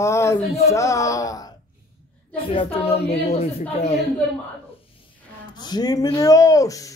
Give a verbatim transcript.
Alza. Sea tu nombre glorificado. Sí, mi Dios.